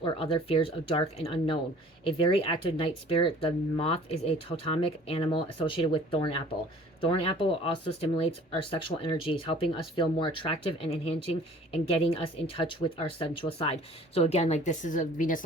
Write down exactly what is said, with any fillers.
or other fears of dark and unknown. A very active night spirit, the moth is a totemic animal associated with thorn apple. Thorn apple also stimulates our sexual energies, helping us feel more attractive and enhancing and getting us in touch with our sensual side. So again, like this is a Venus